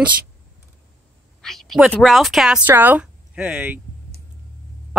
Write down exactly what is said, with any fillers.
With Ralph Castro. Hey.